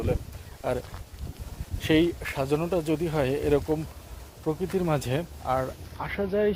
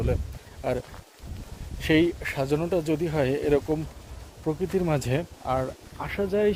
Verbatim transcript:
বলে। আর সেই সাজানোটা যদি হয় এরকম প্রকৃতির মাঝে, আর আসা যায়